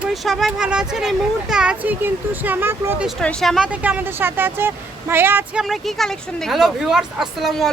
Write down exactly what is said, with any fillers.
সবাই ভালো আছেন। এই মুহূর্তে আছি কিন্তু শ্যামা ক্লথ স্টোরে। শ্যামা থেকে আমাদের সাথে আছে ভাইয়া। আজকে আমরা কি কালেকশন দেখব? হ্যালো ভিউয়ার্স, আসসালামু আলাইকুম।